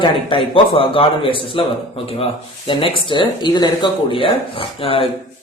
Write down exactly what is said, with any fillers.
Type of garden வேஸ்டஸ்ல வரும். ஓகேவா? Then next இதுல இருக்கக்கூடிய